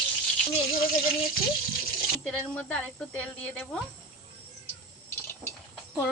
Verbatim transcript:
আমি এইভাবে ভেজে নিয়েছি। তেলের মধ্যে আরেকটু তেল দিয়ে দেব।